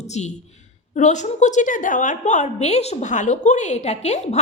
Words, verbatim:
কুচি। রসুন কুচিটা দেওয়ার পর বেশ ভালো করে এটাকে